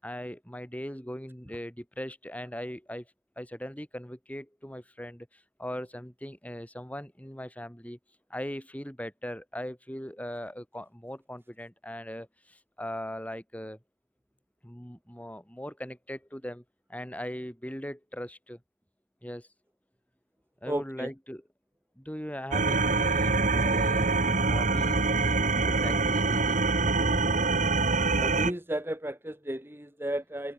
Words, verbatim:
I my day is going uh, depressed, and I I I suddenly communicate to my friend or something, uh, someone in my family. I feel better. I feel uh, uh, co- more confident, and uh, uh, like uh, m- more, more connected to them, and I build a trust. Yes, I would Okay. like to. Do you have any uh, hobbies you practice daily? Hobbies that I practice daily is that I